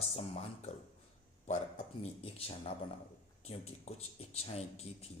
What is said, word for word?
सम्मान करो, पर अपनी इच्छा ना बनाओ, क्योंकि कुछ इच्छाएं की थी